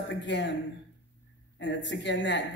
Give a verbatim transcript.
again, and it's again that